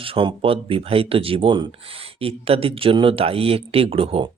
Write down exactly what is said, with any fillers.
সম্পদ, বিবাহিত জীবন ইত্যাদির জন্য দায়ী একটি গ্রহ।